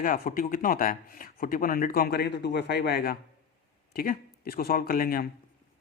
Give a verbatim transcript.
Forty को कितना होता है, फोर्टी पर हंड्रेड को हम करेंगे तो टू बाई फाइव आएगा। ठीक है, इसको सॉल्व कर लेंगे हम।